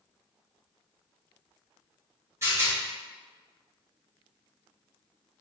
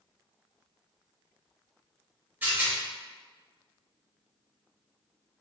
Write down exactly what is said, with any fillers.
(no speech)